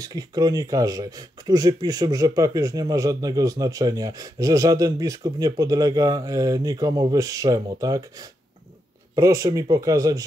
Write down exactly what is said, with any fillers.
kronikarzy, którzy piszą, że papież nie ma żadnego znaczenia, że żaden biskup nie podlega nikomu wyższemu, tak? Proszę mi pokazać,